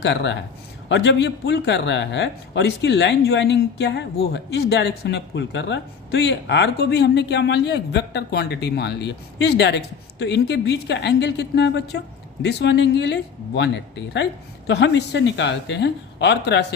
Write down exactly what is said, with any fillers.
कर रहा है, और जब ये पुल कर रहा है और इसकी लाइन ज्वाइनिंग क्या है, वो है इस डायरेक्शन में पुल कर रहा है, तो ये आर को भी हमने क्या मान लिया, एक वेक्टर क्वांटिटी मान लिया इस डायरेक्शन। तो इनके बीच का एंगल कितना है बच्चों, this one angle is one eighty, right. तो हम इससे निकालते हैं और क्रॉस